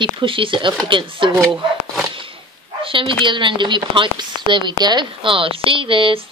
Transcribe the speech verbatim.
he pushes it up against the wall. Show me the other end of your pipes. There we go. Oh, see, there's